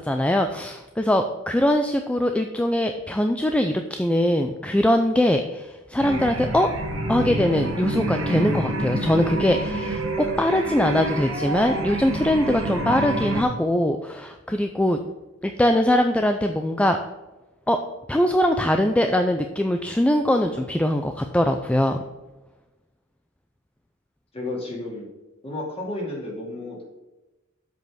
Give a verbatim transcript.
잖아요. 그래서 그런 식으로 일종의 변주를 일으키는 그런 게 사람들한테 어? 하게 되는 요소가 되는 것 같아요. 저는 그게 꼭 빠르진 않아도 되지만 요즘 트렌드가 좀 빠르긴 하고, 그리고 일단은 사람들한테 뭔가 어? 평소랑 다른데? 라는 느낌을 주는 거는 좀 필요한 것 같더라고요. 제가 지금 음악 하고 있는데 너무